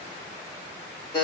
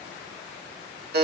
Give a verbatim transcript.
(no speech)